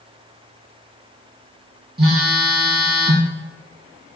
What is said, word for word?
(no speech)